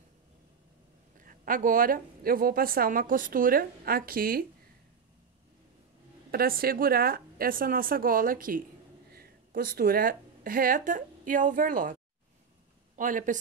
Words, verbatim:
Agora, eu vou passar uma costura aqui para segurar essa nossa gola aqui. Costura reta e a overlock. Olha, pessoal.